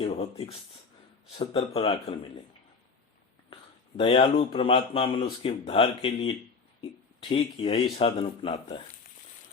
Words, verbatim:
के भौतिक सत्तर पर आकर मिले। दयालु परमात्मा मनुष्य के उद्धार के लिए ठीक यही साधन अपनाता है।